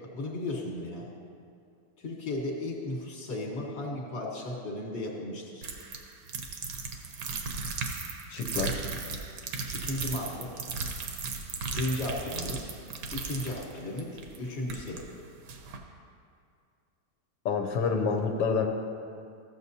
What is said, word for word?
Bak bunu biliyorsundur ya. Türkiye'de ilk nüfus sayımı hangi padişah döneminde yapılmıştır? Şıklar. İkinci Mahmut, birinci Abdülhamit, ikinci Abdülhamit, üçüncü Selim. Abi sanırım Mahmutlardan